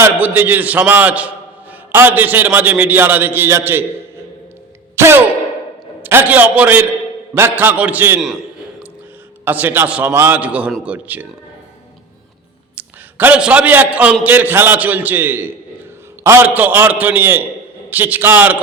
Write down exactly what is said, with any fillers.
বুদ্ধিজীবী সমাজ আর দেশের মাঝে মিডিয়ারা দেখিয়ে যাচ্ছে, কেউ একে অপরের ব্যাখ্যা করছেন আর সেটা সমাজ গ্রহণ করছেন, কারণ সবই এক অঙ্কের খেলা চলছে। অর্থ অর্থ নিয়ে চিৎকার